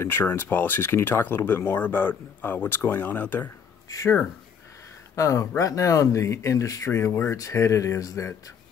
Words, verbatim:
insurance policies. Can you talk a little bit more about uh, what's going on out there? Sure. Uh, right now in the industry, where it's headed is that